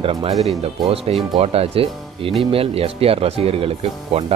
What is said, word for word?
மாதிரி இந்த போஸ்டையும் போட்டாச்சு. இனிமேல் எஸ்டிஆர் ரசிகர்களுக்கு கொண்டா